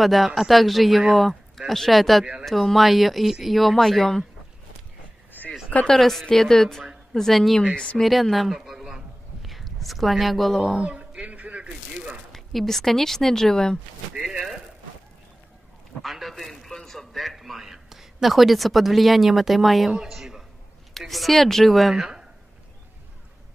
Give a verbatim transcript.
а также его Шайтату Майо, его Майом, который следует за ним смиренно, склоня голову. И бесконечные дживы находятся под влиянием этой майи. Все дживы